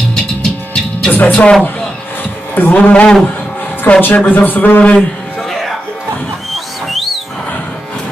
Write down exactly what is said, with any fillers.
This next song is a little old. It's called Chambers of Civility.